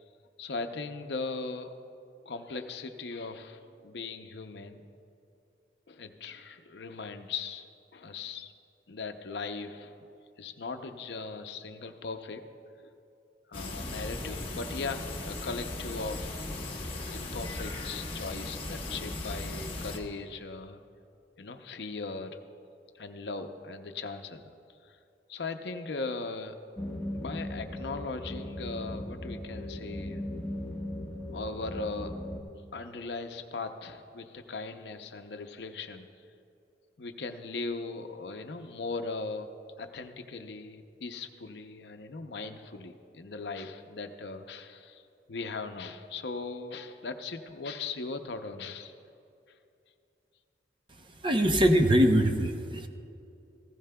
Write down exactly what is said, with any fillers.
So I think the complexity of being human, it reminds us that life is not a just single perfect uh, narrative, but yeah, a collective of imperfect choice that shaped by courage, uh, you know, fear, and love and the chances. So I think uh, by acknowledging uh, what we can say our uh, unrealized path with the kindness and the reflection, we can live uh, you know more uh, authentically, peacefully, and you know mindfully in the life that uh, we have now. So that's it. What's your thought on this? Ah, you said it very beautifully.